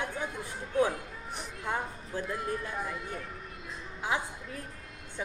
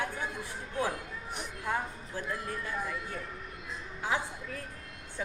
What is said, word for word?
माझा दृष्टिकोन हा बदललेला नाहीये. आज स्त्री